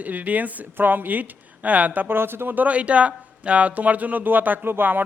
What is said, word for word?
Radiance from it. হ্যাঁ, তারপরে হচ্ছে তোমার ধরো এটা তোমার জন্য দোয়া থাকলো বা আমার